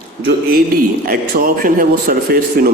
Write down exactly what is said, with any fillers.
जो A D adsorption है वो सरफेस फिनोमेना